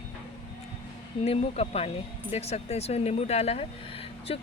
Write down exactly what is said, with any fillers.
नींबू का पानी देख सकते हैं, इसमें नींबू डाला है। चूँकि